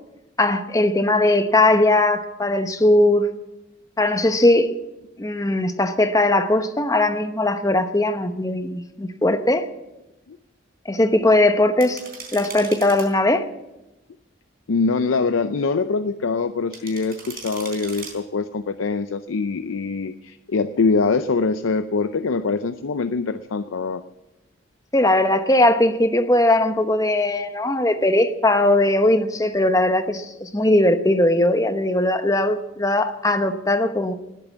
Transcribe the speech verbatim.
el tema de kayak, paddle surf. Para no sé si mmm, estás cerca de la costa, ahora mismo la geografía no es muy, muy fuerte. ¿Ese tipo de deportes lo has practicado alguna vez? No, la verdad, no lo he practicado, pero sí he escuchado y he visto pues competencias y, y, y actividades sobre ese deporte que me parecen sumamente interesantes, la verdad. Sí, la verdad que al principio puede dar un poco de, ¿no? de pereza o de, uy, no sé, pero la verdad que es, es muy divertido y yo ya te digo, lo, lo, lo he adoptado como,